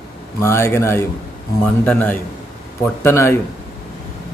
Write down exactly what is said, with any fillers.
നായകനായും മണ്ടനായും പൊട്ടനായും